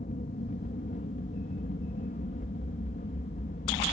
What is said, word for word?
(no speech)